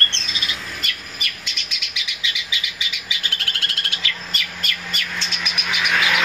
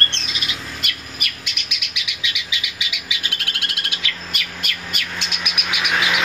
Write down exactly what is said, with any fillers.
(no speech)